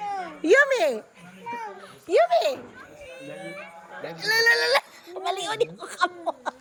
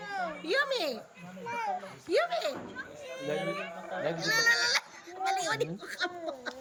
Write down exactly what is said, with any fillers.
Yumi! Yumi! Lalala! Maliw din ko kamo.